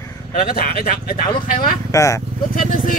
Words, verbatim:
แล้วก็ถามไอ้ถามไอ้ถามรถใครวะรถฉันนะสิ